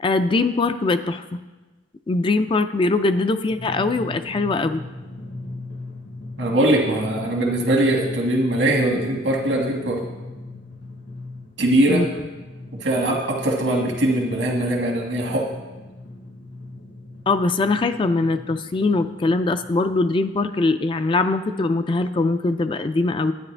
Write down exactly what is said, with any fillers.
آه، دريم بارك بقت تحفة. دريم بارك بيقولوا جددوا فيها قوي وبقت حلوة قوي. انا بقول لك، ما انا بالنسبه لي تقول لي الملاهي ولا دريم بارك؟ لا، دريم بارك كبيره مم. وفيها العاب اكتر طبعا بكتير من الملاهي. الملاهي بعد ان هي حق. اه بس انا خايفة من التصين والكلام ده، اصل برضه دريم بارك ال- يعني اللعب ممكن تبقى متهالكة وممكن تبقى قديمة قوي.